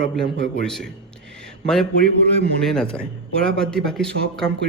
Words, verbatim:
Problem হৈ পৰিছে। মানে পঢ়িবলৈ মনে নাযায়, পঢ়া বাদ দি বাকী চব কাম কৰি